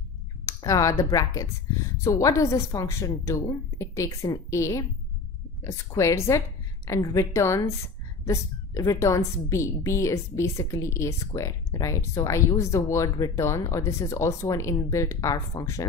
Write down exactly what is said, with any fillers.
uh, the brackets. So what does this function do? It takes an a, squares it, and returns this returns b. B is basically a square, right? So I use the word return, or this is also an inbuilt R function.